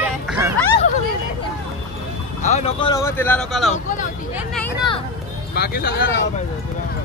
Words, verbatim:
नको नको तिला नको लावू. नाही ना बाकी सगळं लावा पाहिजे.